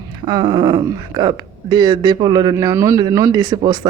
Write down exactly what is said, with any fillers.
Cup దీ దీపంలో నూనె నూనె తీసి పోస్తారు.